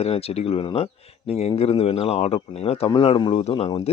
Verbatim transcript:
செடிகள் வேணும்னா நீங்கள் எங்கேருந்து வேணாலும் ஆர்டர் பண்ணிங்கன்னா தமிழ்நாடு முழுவதும் நாங்கள் வந்து